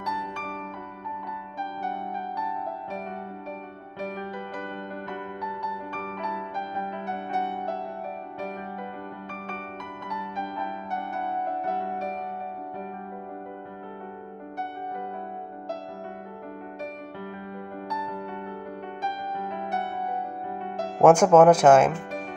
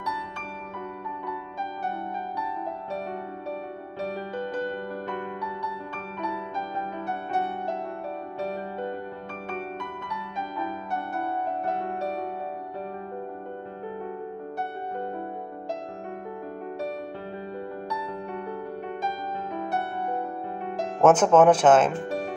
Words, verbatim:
Once upon a time,